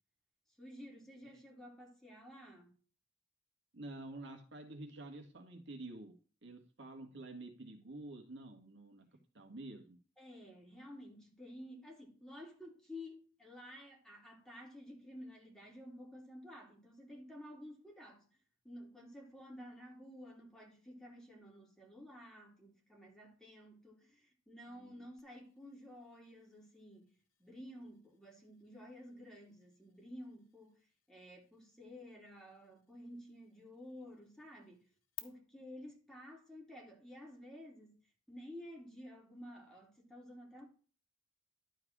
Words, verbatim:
Sugiro, você já chegou a passear lá? Não, nas praias do Rio de Janeiro só no interior. Eles falam que lá é meio perigoso, não, no- na capital mesmo. É, realmente tem, assim, lógico que lá é- a, a taxa de criminalidade é um pouco acentuada, então você tem que tomar alguns cuidados. No- quando você for andar na rua, não pode ficar mexendo no celular, tem que ficar mais atento, não Hum, não sair com joias, assim, brinco, assim, joias grandes, assim, brinco, é, pulseira, correntinha de ouro, sabe? Porque eles passam e pegam. E às vezes nem é de alguma. Ó, você está usando até um.